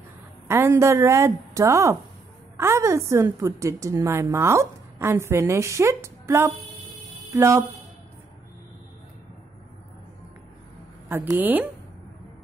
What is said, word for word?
And the red top. I will soon put it in my mouth and finish it. Plop, plop. Again.